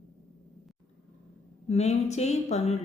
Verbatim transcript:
మేము చేయి పనులు